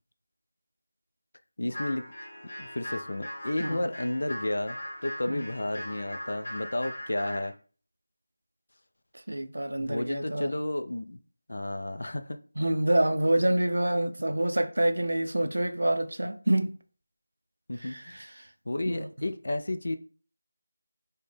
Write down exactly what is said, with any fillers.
ये इसमें लिख, फिर से सुनो। एक बार हाँ। अंदर गया तो कभी हम्म, बाहर नहीं आता, बताओ क्या है। तो एक बार अंदर भोजन गया तो तो चलो। हाँ। अंदर भोजन भी वो- हो सकता है कि नहीं, सोचो एक बार, अच्छा। वही है, एक ऐसी चीज